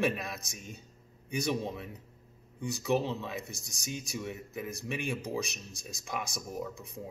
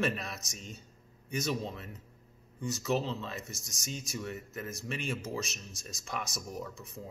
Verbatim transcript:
A Nazi is a woman whose goal in life is to see to it that as many abortions as possible are performed.